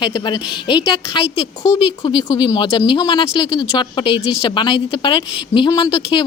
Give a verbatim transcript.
খাইতে পারেন। এইটা খাইতে খুবই খুবই খুবই মজা। মেহমান আসলে কিন্তু ঝটপট এই জিনিসটা বানাই দিতে পারেন। মেহমান তো খেয়ে